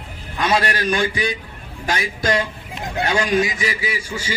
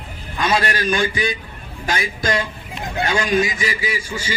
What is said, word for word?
আমাদের নৈতিক দায়িত্ব এবং নিজেকে সুশীল